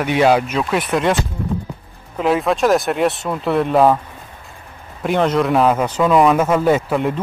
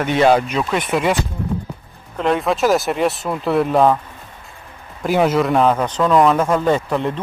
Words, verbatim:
di viaggio. Questo è il riassunto, quello che vi faccio adesso è il riassunto della prima giornata. Sono andato a letto alle due